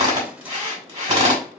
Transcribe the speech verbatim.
(no speech)